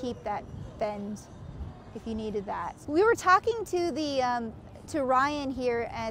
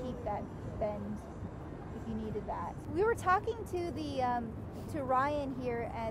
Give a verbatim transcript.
keep that bend if you needed that. We were talking to the um, to Ryan here at